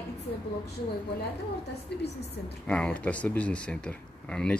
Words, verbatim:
İçine blok жилой bo'ladimi, o'rtasida biznes center. Ha, o'rtasida biznes center. Necha